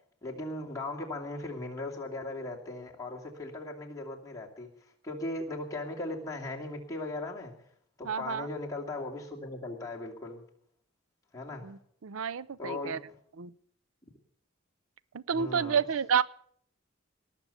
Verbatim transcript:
लेकिन गाँव के पानी में फिर मिनरल्स वगैरह भी रहते हैं और उसे फिल्टर करने की जरूरत नहीं रहती, क्योंकि देखो केमिकल इतना है नहीं मिट्टी वगैरह में, तो हाँ पानी हाँ। जो निकलता है वो भी शुद्ध निकलता है बिल्कुल, है ना। हम्म, हाँ ये तो सही तो कह रहे हो तुम तुम तो हम्म। जैसे गाँव